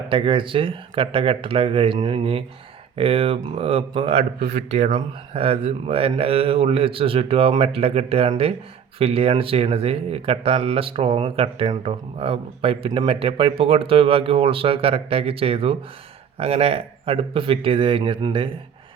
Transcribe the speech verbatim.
കട്ടയൊക്കെ വെച്ച് കട്ട കെട്ടലൊക്കെ കഴിഞ്ഞു. ഇനി അടുപ്പ് ഫിറ്റ് ചെയ്യണം. അത് ഉള്ളിൽ ചുറ്റുഭാഗം മെറ്റലൊക്കെ ഇട്ടുകൊണ്ട് ഫില്ല് ചെയ്യാണ് ചെയ്യണത്. കട്ട നല്ല സ്ട്രോങ് കട്ടയാണ് കേട്ടോ. പൈപ്പിൻ്റെ മറ്റേ പൈപ്പൊക്കെ എടുത്ത് ഒഴിവാക്കി ഹോൾസൊക്കെ കറക്റ്റാക്കി ചെയ്തു. അങ്ങനെ അടുപ്പ് ഫിറ്റ് ചെയ്ത് കഴിഞ്ഞിട്ടുണ്ട്.